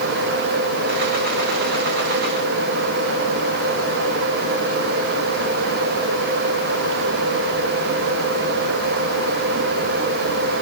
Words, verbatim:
(no speech)